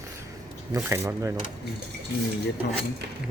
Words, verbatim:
ต้องไขน็อตด้วยเนาะอืมยึดน็อต